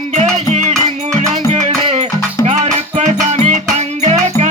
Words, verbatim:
இடி முழங்குதே